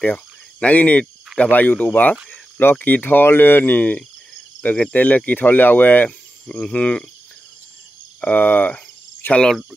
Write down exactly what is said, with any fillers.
teo nagi ni daba youtuber lo kitole ni begetele kitole awe mhm uh chalot